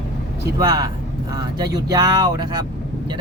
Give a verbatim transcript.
คิดว่าจะหยุดยาวนะครับ